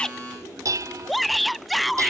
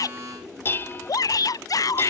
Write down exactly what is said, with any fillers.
What are you doing?